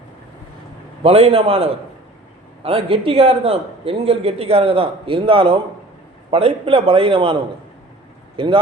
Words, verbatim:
பலவீனமானவர். ஆனால் கெட்டிக்காரர் தான், பெண்கள் கெட்டிக்காரங்க தான், இருந்தாலும் படைப்பில் பலவீனமானவங்க. இருந்தாலும்